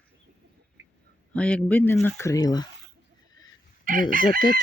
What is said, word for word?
А якби не накрила. Зате